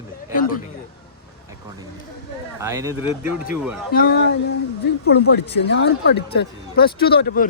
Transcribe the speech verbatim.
ഇപ്പോഴും പഠിച്ച ഞാൻ പഠിച്ച പ്ലസ് ടു തോറ്റപ്പോ